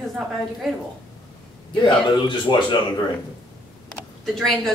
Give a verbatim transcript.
It's not biodegradable. You yeah, but it'll just wash down the drain. The drain goes